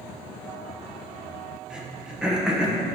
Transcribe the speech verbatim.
(no speech)